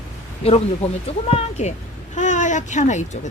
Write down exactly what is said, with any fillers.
여러분들 보면 조그맣게 하얗게 하나 있죠.